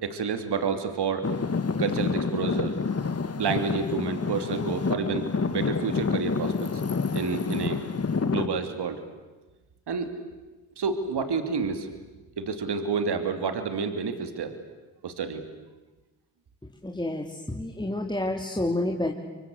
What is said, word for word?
excellence, but also for cultural exposure, language improvement, personal growth, or even better future career prospects in, in a globalized world. And so, what do you think, Miss? If the students go in the abroad, what are the main benefits there for studying? Yes, you know, there are so many benefits